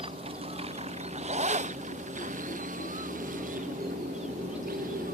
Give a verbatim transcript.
(no speech)